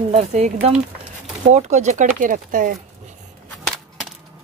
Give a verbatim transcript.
अंदर से एकदम पोट को जकड़ के रखता है।